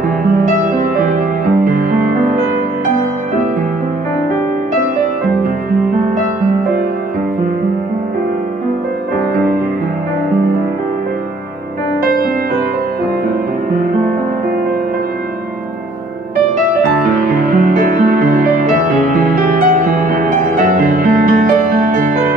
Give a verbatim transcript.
(no speech)